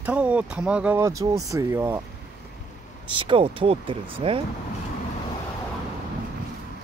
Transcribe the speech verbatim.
田尾玉川上水は地下を通ってるんですね。